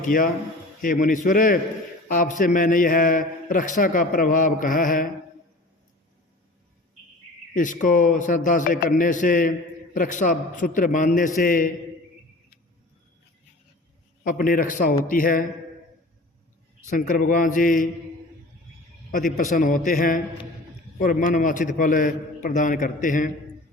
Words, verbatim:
किया, हे मुनीश्वर, आपसे मैंने यह रक्षा का प्रभाव कहा है। इसको श्रद्धा से करने से, रक्षा सूत्र बांधने से अपनी रक्षा होती है। शंकर भगवान जी अति प्रसन्न होते हैं और मनवांछित फल प्रदान करते हैं।